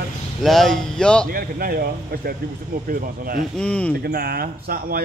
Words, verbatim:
Lah iya. Ini kan genah ya, wis dadi mobil Bang Soleh. Heeh. Sing genah sak